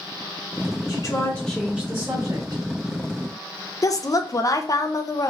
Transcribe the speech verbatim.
She tried to change the subject. Just look what I found on the road.